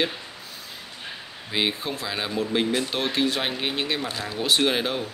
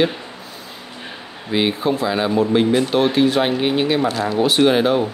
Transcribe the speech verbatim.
Vì không phải là một mình bên tôi kinh doanh cái, những cái mặt hàng gỗ sưa này đâu.